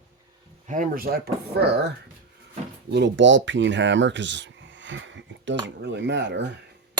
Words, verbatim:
hammers I prefer, a little ball peen hammer, because it doesn't really matter.